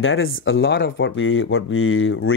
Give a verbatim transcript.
That is a lot of what we what we read